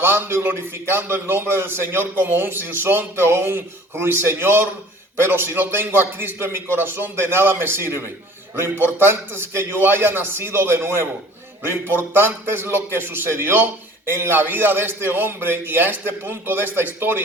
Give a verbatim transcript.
alabando y glorificando el nombre del Señor como un sinsonte o un ruiseñor, pero si no tengo a Cristo en mi corazón, de nada me sirve. Lo importante es que yo haya nacido de nuevo. Lo importante es lo que sucedió en la vida de este hombre, y a este punto de esta historia